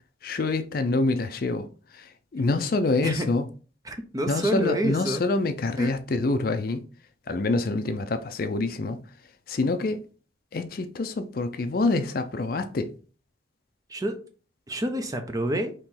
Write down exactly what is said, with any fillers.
Yo esta no me la llevo. Y no solo eso, No no solo solo, no eso. solo me carreaste duro ahí, al menos en la última etapa, segurísimo, sino que es chistoso porque vos desaprobaste. Yo, yo desaprobé